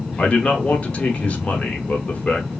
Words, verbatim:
I did not want to take his money, but the fact